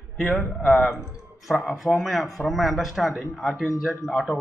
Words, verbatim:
Here, uh, from, from, my, from my understanding, auto inject and auto